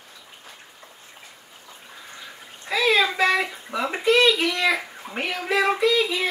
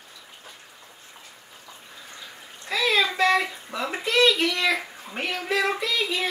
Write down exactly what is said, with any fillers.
Hey everybody, Mama Tig here. Me and little Tig here.